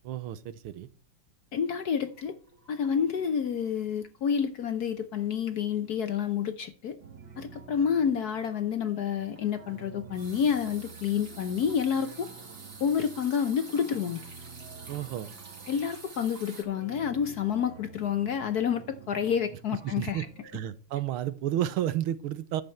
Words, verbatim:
ஓஹோ! சரி, சரி. ரெண்டாவது எடுத்து அத வந்து கோயிலுக்கு வந்து இது பண்ணி, வேண்டி அதெல்லாம் முடிச்சுட்டு, அதுக்கப்புறமா அந்த ஆட வந்து நம்ப என்ன பண்றதோ பண்ணி, அத வந்து கிளீன் பண்ணி, எல்லாருக்கும் ஒவ்வொரு பங்கா வந்து குடுத்துருவாங்க. ஓஹோ! எல்லாருக்கும் பங்கு குடுத்துருவாங்க. அதுவும் சமமா குடுத்துருவாங்க. அதுல மட்டும் குறையே வைக்க மாட்டாங்க. ஆமா. அது பொதுவா வந்து குடுத்து தான்